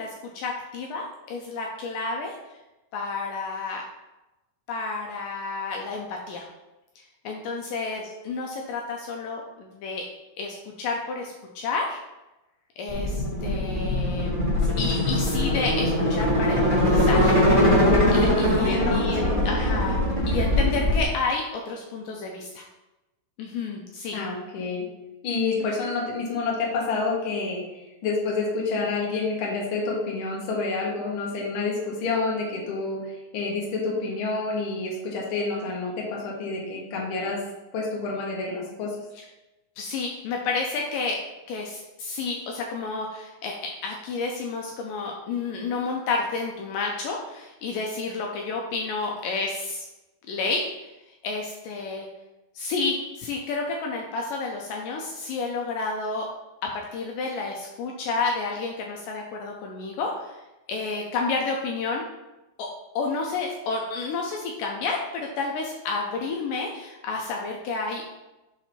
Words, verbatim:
La escucha activa es la clave para, para la empatía. Entonces, no se trata solo de escuchar por escuchar, este, y, y sí de escuchar para empatizar y, y, y, ajá, y entender que hay otros puntos de vista. Ujú, sí. Ah, ok. Y por eso no te- mismo no te ha pasado que después de escuchar a alguien cambiaste tu opinión sobre algo, no sé, en una discusión, de que tú eh, diste tu opinión y escuchaste, no, o sea, no te pasó a ti de que cambiaras pues tu forma de ver las cosas. Sí, me parece que que s sí, o sea, como, eh eh, aquí decimos como n no montarte en tu macho y decir lo que yo opino es ley. Este, sí, sí, creo que con el paso de los años sí he logrado, a partir de la escucha de alguien que no está de acuerdo conmigo, eh, cambiar de opinión o o no sé o no sé si cambiar, pero tal vez abrirme a saber que hay